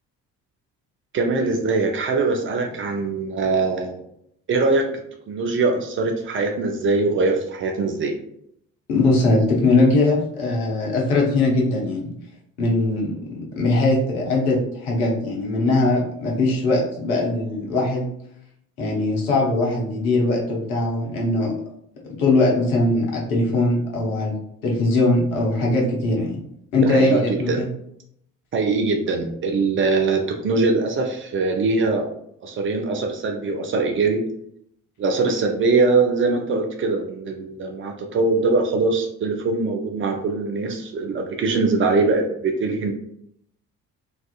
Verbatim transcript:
كمال، ازيك؟ حابب أسألك عن آه، ايه رأيك التكنولوجيا أثرت في حياتنا ازاي وغيرت في حياتنا ازاي؟ بص، التكنولوجيا آه، أثرت فينا جدا يعني من من حيث عدة حاجات، يعني منها مفيش وقت بقى للواحد. يعني صعب الواحد يدير وقته بتاعه، لأنه طول الوقت مثلا على التليفون أو على التلفزيون أو حاجات كتيرة. يعني ده أنت إيه حقيقي رأيك جدا. بكده؟ حقيقي جدا. التكنولوجيا للأسف آه، ليها أثرين، أثر سلبي وأثر إيجابي. الآثار السلبية زي ما انت قلت كده، ان ال- مع التطور ده بقى خلاص التليفون موجود مع كل الناس، الابليكيشنز اللي عليه بقت بتلهي